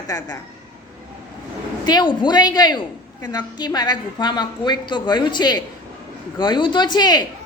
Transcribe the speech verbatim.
હતા. તે ઊભું રહી ગયું કે નક્કી મારા ગુફામાં કોઈક તો ગયું છે. ગયું તો છે